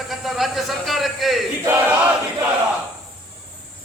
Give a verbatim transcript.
ರಾಜ್ಯ ಸರ್ಕಾರಕ್ಕೆ